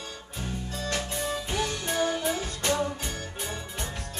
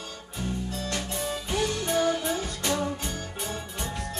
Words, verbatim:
In the bush go, in the bush